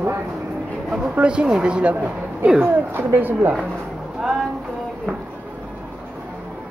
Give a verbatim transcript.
Aku keluar sini tak silap aku. Ya. Kedai sebelah.